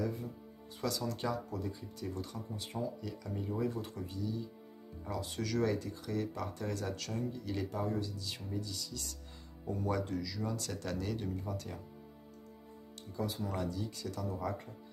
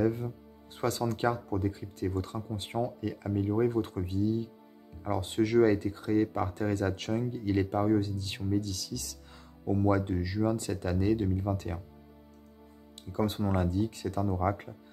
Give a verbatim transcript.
soixante cartes pour décrypter votre inconscient et améliorer votre vie. Alors ce jeu a été créé par Teresa Chung, il est paru aux éditions Médicis au mois de juin de cette année deux mille vingt et un. Et comme son nom l'indique, c'est un oracle